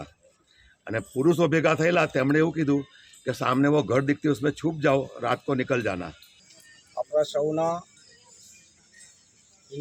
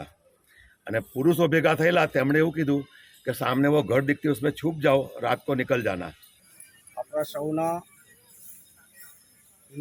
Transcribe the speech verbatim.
અને પુરુષો ભેગા થયેલા, તેમણે એવું કીધું કે સામને વો ઘર દિખતી उसमें छुप जाओ, रात को निकल जाना. આપણા સૌના